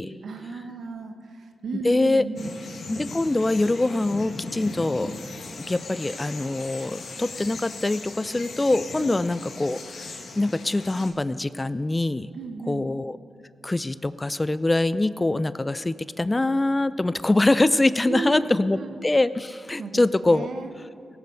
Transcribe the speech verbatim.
ああ、うんうんうで、ん。で、今度は夜ご飯をきちんと、やっぱりあの、取ってなかったりとかすると、今度はなんかこう、なんか中途半端な時間に、うんうん。こう、くじとかそれぐらいにこう、お腹が空いてきたなと思って、小腹が空いたうんなと思っうん。て、そうでちょっすとこうね。